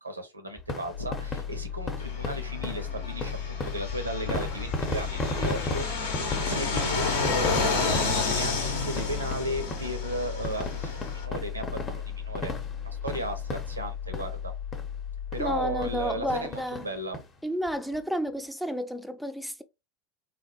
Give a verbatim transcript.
cosa assolutamente falsa, e siccome il tribunale civile stabilisce appunto che la sua età legale è di venti anni penale per uh, dei neobattuti minore, una storia straziante, guarda, No, però no, il- no, la serie è molto guarda, bella. immagino, però a me queste storie mettono troppo tristezza.